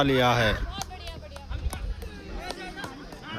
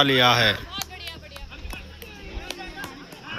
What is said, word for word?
लिया है।